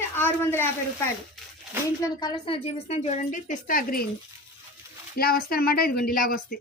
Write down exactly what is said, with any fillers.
ఆరు వందల యాభై రూపాయలు. దీంట్లో కలర్స్ చూపిస్తాను చూడండి. పిస్తా గ్రీన్ ఇలా వస్తాయి అన్నమాట. ఇదిగోండి ఇలాగ వస్తాయి.